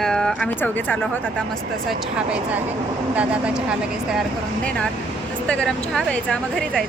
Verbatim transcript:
आम्ही चौघे चालू आहोत. आता मस्त असा चहा प्यायचा आहे. दादा आता चहा लगेच तयार करून देणार. मस्त गरम चहा प्यायचा, मग घरी जायचं.